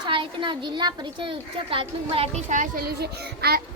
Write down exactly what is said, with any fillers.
शाळेचे नाव जिल्हा परिषद उच्च प्राथमिक मराठी शाळा शेलूर